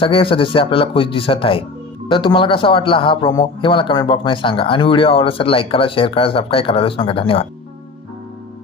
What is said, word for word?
सगळे सदस्य आपल्याला खुश दिसत आहे। तर तुम्हाला कसा वाटला हा प्रोमो हे मला कमेंट बॉक्समध्ये सांगा आणि व्हिडिओ आवडला तर लाईक करा, शेअर करा, सबस्क्राईब करा। धन्यवाद।